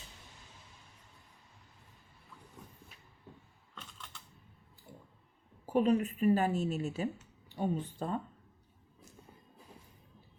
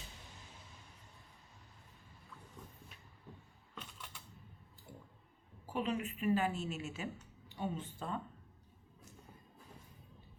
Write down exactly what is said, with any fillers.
Kolun üstünden iğneledim. Omuzda.